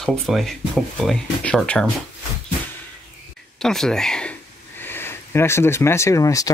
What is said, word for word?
Hopefully, hopefully, short term. Done for today. It actually looks messier when I start.